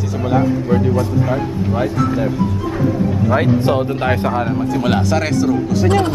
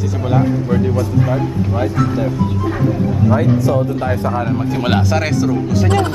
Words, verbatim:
Sisimula, where do you want to start? Right, left. Right? So, doon tayo sa kanan magsimula. Sa restroom. Gusto niyo